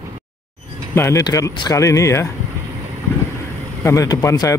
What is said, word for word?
Nah, ini dekat sekali nih ya, karena di depan saya